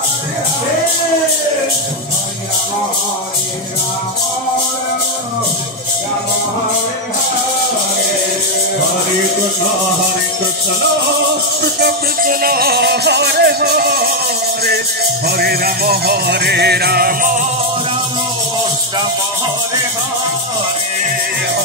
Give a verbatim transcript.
Hare Rama, Rama Rama, Hare Hare.